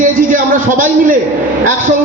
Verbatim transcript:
যে আমরা সবাই মিলে একসঙ্গে